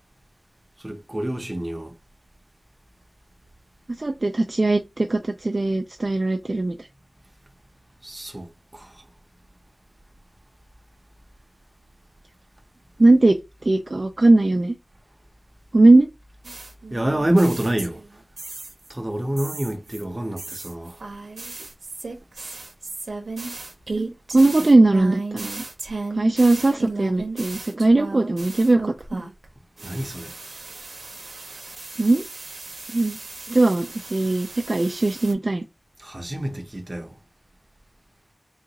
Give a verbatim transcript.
それご両親には？あさって立ち会いって形で伝えられてるみたい。そうか。なんて言っていいかわかんないよね。ごめんね。いや、謝ることないよ。ただ俺も何を言っていいか分かんなくてさ。こんなことになるんだったら会社はさっさと辞めて世界旅行でも行けばよかったな。何それ？ん？うん。実は私世界一周してみたいの。初めて聞いたよ。